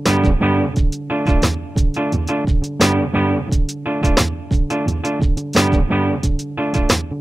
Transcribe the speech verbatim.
(no speech)